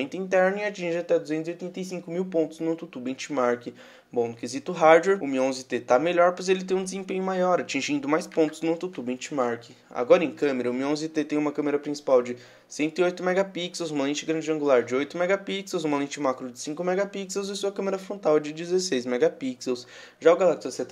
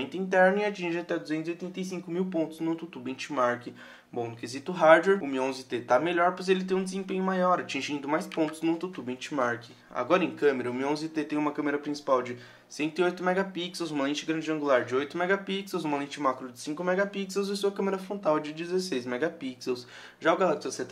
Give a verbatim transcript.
interno e atinge até duzentos e oitenta e cinco mil pontos no AnTuTu Benchmark. Bom, no quesito hardware, o Mi onze T está melhor, pois ele tem um desempenho maior, atingindo mais pontos no AnTuTu Benchmark. Agora em câmera, o Mi onze T tem uma câmera principal de cento e oito megapixels, uma lente grande angular de oito megapixels, uma lente macro de cinco megapixels e sua câmera frontal de dezesseis megapixels. Já o Galaxy S